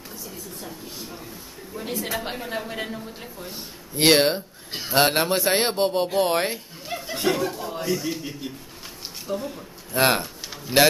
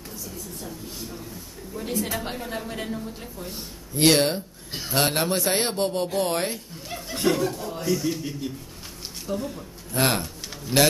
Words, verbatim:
Boleh saya dapatkan nama dan nombor telefon? Ya. Uh, nama saya Bobo Boy. Bobo Boy. Ha. Dan